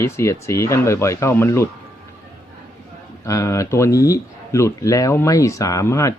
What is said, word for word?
เสียดสีกันบ่อยๆเข้ามันหลุดตัวนี้หลุดแล้วไม่สามารถ